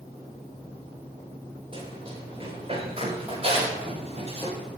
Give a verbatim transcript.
(no speech)